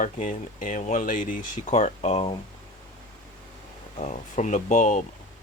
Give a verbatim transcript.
parking, and one lady, she caught um uh, from the bulb